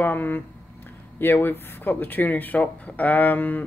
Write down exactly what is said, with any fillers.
Um, yeah, we've got the tuning shop. Um,